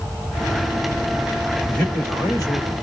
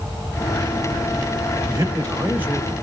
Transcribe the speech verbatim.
Hypnotize it.